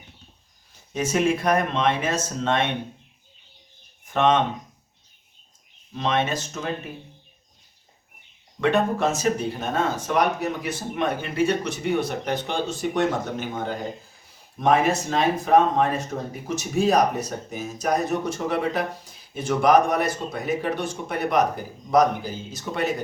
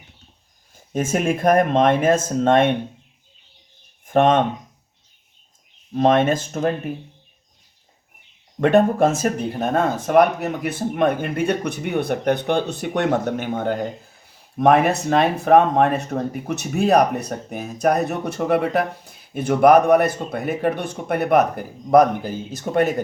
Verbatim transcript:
ऐसे लिखा है minus nine from minus twenty. बेटा हमको कंसेप्ट देखना है ना, सवाल क्वेश्चन इंटीजर कुछ भी हो सकता है, उसका उससे कोई मतलब नहीं हमारा है। Minus nine from minus twenty कुछ भी आप ले सकते हैं, चाहे जो कुछ होगा बेटा। ये जो बाद वाला इसको पहले कर दो, इसको पहले बाद करिए, बाद में करिए, इसको पहले करिए।